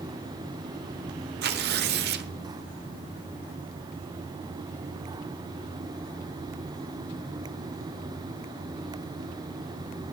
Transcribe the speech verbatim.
(no speech)